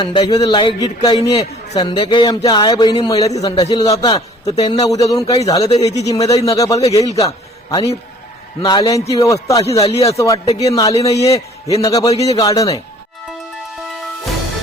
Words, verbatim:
संडाशीमध्ये light git काही नाहीये. संध्याकाळी आमच्या आया बहिणी महिला ती संडाशीला जातात तर त्यांना उद्या जाऊन काही झालं तर याची जिम्मेदारी नगरपालिका घेईल का? आणि नाल्यांची व्यवस्था अशी झाली असं वाटतं की नाले नाहीये, हे नगरपालिकेचे गार्डन आहे.